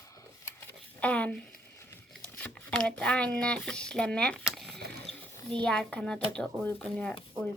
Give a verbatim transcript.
Evet, aynı işlemi diğer kanada da uyguluyor,